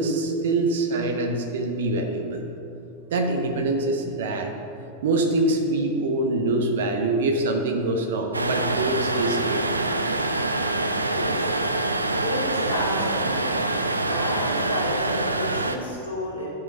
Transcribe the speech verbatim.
still stand and still be valuable. That independence is rare. Most things we own lose value if something goes wrong, but home stays safe. Even stars and planets fight for evolution's role in